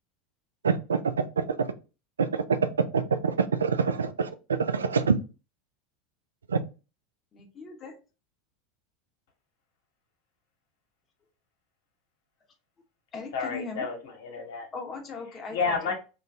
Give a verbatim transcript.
Nikki, you there? Eric, Sorry, can you hear me? That was my internet. Oh, okay. I yeah, my